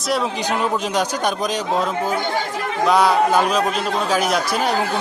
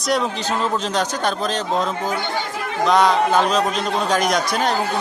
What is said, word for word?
এবং কৃষ্ণনগর পর্যন্ত আসছে, তারপরে বহরমপুর বা লালগোলা পর্যন্ত কোনো গাড়ি যাচ্ছে না এবং